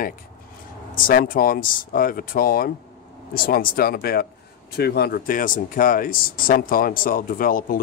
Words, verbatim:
Sometimes over time, this one's done about two hundred thousand Ks, sometimes they'll develop a little